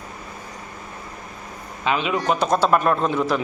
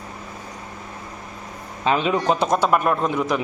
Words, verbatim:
ఆమె చూడు కొత్త కొత్త బట్టలు పట్టుకొని తిరుగుతుంది.